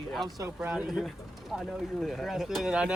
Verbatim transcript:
I'm so proud of you. I know you're stressing, and I know